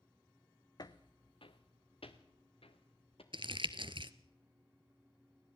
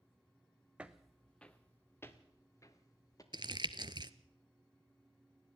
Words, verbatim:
(no speech)